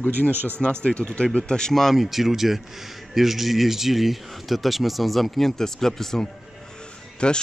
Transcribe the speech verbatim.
godziny szesnastej to tutaj by taśmami ci ludzie jeździ, jeździli. Te taśmy są zamknięte, sklepy są też